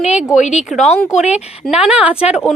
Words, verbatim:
গৈরিক রং করে নানা আচার